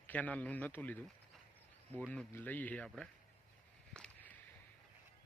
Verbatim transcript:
કેનાલનું નહોતું લીધું, બોરનું લઈએ છીએ આપણે.